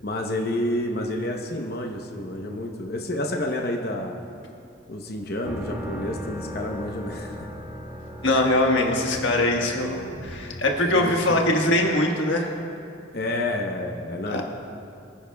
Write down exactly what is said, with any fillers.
Mas ele, mas ele é assim, manja, assim, manja muito. Esse, essa galera aí da... Os indianos, japoneses, os caras manjam, né? Não, realmente, esses caras aí são... É porque eu ouvi falar que eles leem muito, né? É, é não.